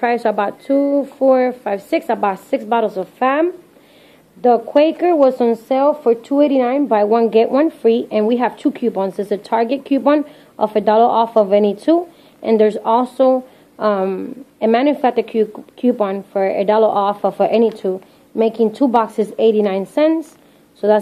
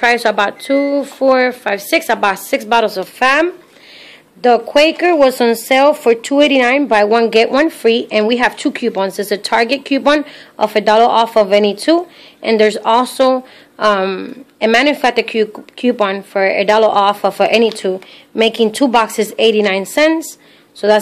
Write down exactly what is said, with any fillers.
price about two, four, five, six. I bought six bottles of Fam. The Quaker was on sale for two eighty-nine. Buy one, get one free. And we have two coupons. There's a Target coupon of a dollar off of any two. And there's also um, a manufacturer coupon for a dollar off of any two, making two boxes eighty-nine cents. So that's